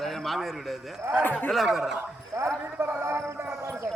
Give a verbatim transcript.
மாமியார் கிடையாது.